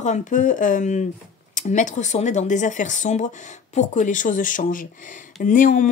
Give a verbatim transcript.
un peu euh, mettre son nez dans des affaires sombres pour que les choses changent. Néanmoins,